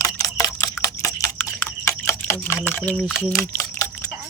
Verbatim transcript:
ভালো করে মিশিয়ে নিচ্ছি।